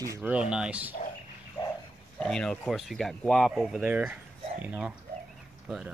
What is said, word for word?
He's real nice. And, you know, of course, we got Guap over there, you know. But, uh,